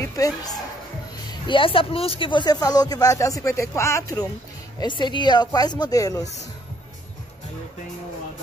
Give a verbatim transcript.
E essa Plus que você falou que vai até cinquenta e quatro, seria quais modelos? Aí eu tenho